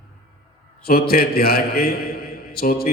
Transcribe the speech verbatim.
चौथे अध्याय के चौथी